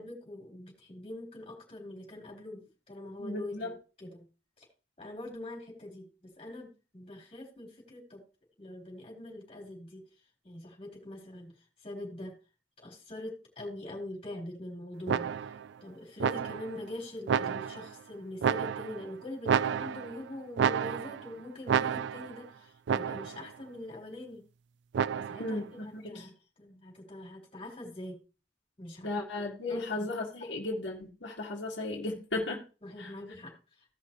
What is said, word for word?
قبلك وبتحبيه ممكن اكتر من اللي كان قبله طالما هو لويال بالظبط. كده. انا برضو مع الحتة دي، بس انا بخاف من فكرة طب لو البني ادمة اللي اتأذت دي، يعني صاحبتك مثلا سابت ده، اتأثرت قوي قوي وتعبت من الموضوع، طب افرضي كمان ما جاش ال- الشخص المثالي التاني، لان كل بني ادم عنده عيوبه ومميزاته، وممكن البني التاني ده يبقى مش احسن من الاولاني. فساعتها امم بقى انت فهمك. هت- هتت- هتتعافى ازاي؟ مش ده عارفة. دي حظها سيء جدا، واحدة حظها سيء جدا. صحيح، معاكي حق.